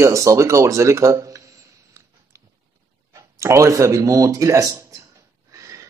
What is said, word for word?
السابقة، ولذلك عرف بالموت الأسد.